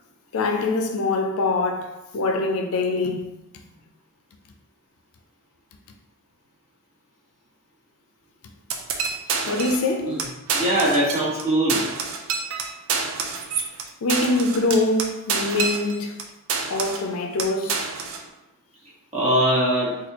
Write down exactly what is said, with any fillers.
Planting a small pot, watering it daily. What do you say? Yeah, that sounds cool. We can grow mint or tomatoes. Or